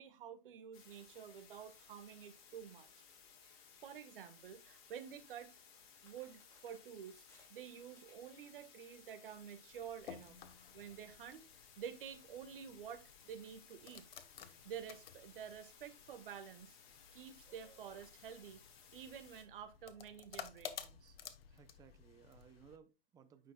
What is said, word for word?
how to use nature without harming it too much. For example, when they cut wood for tools, they use only the trees that are matured enough. When they hunt, they take only what they need to eat. Their, resp- their respect for balance keeps their forest healthy even when after many generations. Exactly. Uh, you know the what the